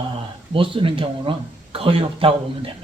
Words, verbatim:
못 쓰는 경우는 거의 없다고 보면 됩니다.